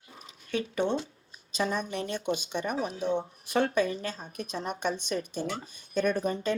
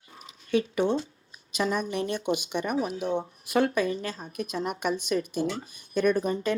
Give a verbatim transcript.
ಹಿಟ್ಟು ಚೆನ್ನಾಗಿ ನೆನೆಯೋಕ್ಕೋಸ್ಕರ ಒಂದು ಸ್ವಲ್ಪ ಎಣ್ಣೆ ಹಾಕಿ ಚೆನ್ನಾಗಿ ಕಲಸಿಡ್ತೀನಿ. ಎರಡು ಗಂಟೆ